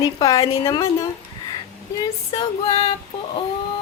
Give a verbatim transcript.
Ni Fanny naman, oh. You're so guwapo, oh.